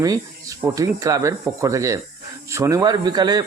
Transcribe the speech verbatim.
Sporting ক্লাবের পক্ষ থেকে। শনিবার বিকালে